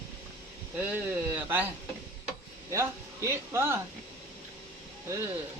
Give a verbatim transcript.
เออไปเดี๋ยวคิดว่าเออ